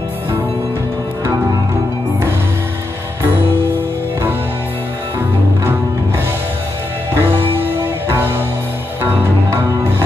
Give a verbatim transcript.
(no speech)